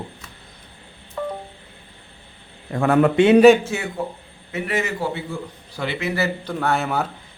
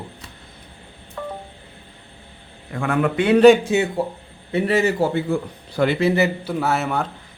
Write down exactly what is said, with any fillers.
এখন আমরা pen drive থেকে পেন ড্রাইভে কপি সরি পেন ড্রাইভ তো নাই আমার,